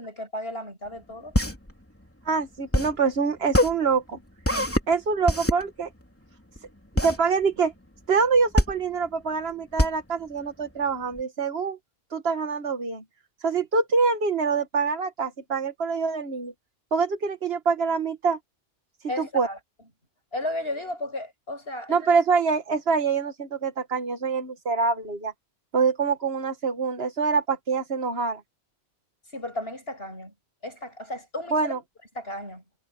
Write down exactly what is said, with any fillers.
de que pague la mitad de todo. Ah, sí, pero no, pero es un, es un loco. Es un loco porque te pague de que, ¿de dónde yo saco el dinero para pagar la mitad de la casa si yo no estoy trabajando? Y según tú estás ganando bien. O sea, si tú tienes el dinero de pagar la casa y pagar el colegio del niño, ¿por qué tú quieres que yo pague la mitad? Si Exacto. tú puedes. Es lo que yo digo, porque, o sea... No, pero eso allá, eso allá yo no siento que es tacaño, eso allá es miserable ya. Porque es como con una segunda, eso era para que ella se enojara. Sí, pero también es tacaño. Es tac... O sea, es un miserable, bueno, es tacaño.